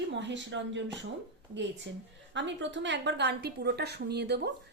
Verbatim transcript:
মহেশ রঞ্জন সোম গেয়েছেন। আমি প্রথমে একবার গানটি পুরোটা শুনিয়ে দেব,